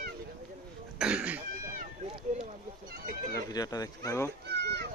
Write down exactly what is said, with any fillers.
ভিডিওটা দেখতে থাকো।